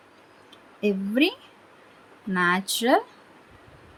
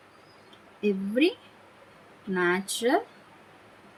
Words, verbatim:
every natural